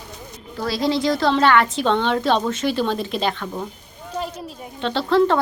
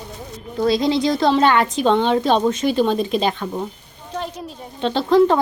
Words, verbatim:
তো এখানে যেহেতু আমরা আছি গঙ্গা আরতি অবশ্যই তোমাদেরকে দেখাবো। ততক্ষণ তোমার